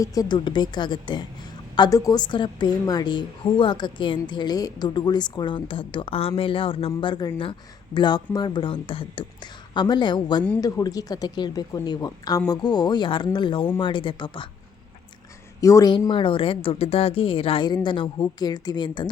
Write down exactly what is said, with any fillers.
ಅದಕ್ಕೆ ದುಡ್ಡು ಬೇಕಾಗುತ್ತೆ, ಅದಕ್ಕೋಸ್ಕರ ಪೇ ಮಾಡಿ ಹೂವು ಹಾಕೋಕ್ಕೆ ಅಂಥೇಳಿ ದುಡ್ಡು ಉಳಿಸ್ಕೊಳ್ಳೋ ಅಂತಹದ್ದು. ಆಮೇಲೆ ಅವ್ರ ನಂಬರ್ಗಳನ್ನ ಬ್ಲಾಕ್ ಮಾಡಿಬಿಡೋ ಅಂತಹದ್ದು. ಆಮೇಲೆ ಒಂದು ಹುಡುಗಿ ಕತೆ ಕೇಳಬೇಕು ನೀವು. ಆ ಮಗು ಯಾರನ್ನ ಲವ್ ಮಾಡಿದೆ ಪಾಪ. ಇವ್ರು ಏನು ಮಾಡೋರೆ, ದೊಡ್ಡದಾಗಿ ರಾಯರಿಂದ ನಾವು ಹೂ ಕೇಳ್ತೀವಿ ಅಂತಂದು